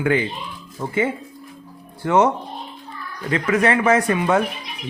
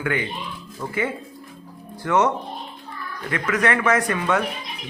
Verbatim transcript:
ray. Okay, so represent by symbol